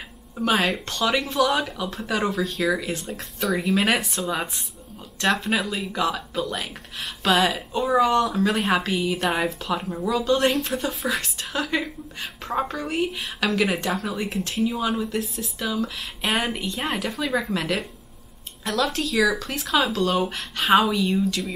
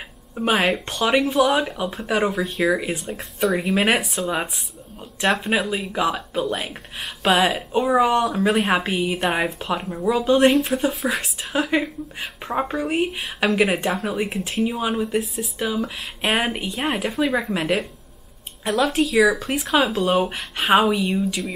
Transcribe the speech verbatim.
My plotting vlog, I'll put that over here, is like thirty minutes, so that's definitely got the length. But overall, I'm really happy that I've plotted my world building for the first time properly. I'm gonna definitely continue on with this system, and yeah, I definitely recommend it. I'd love to hear, please comment below how you do